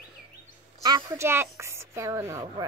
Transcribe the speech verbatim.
Applejack spilling over